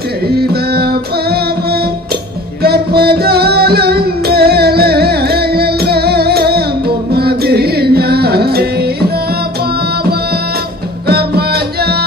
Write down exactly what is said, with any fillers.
செய்த பாவம் கற்பகாலம் மேலே எல்லாம் மும்மதி ஞான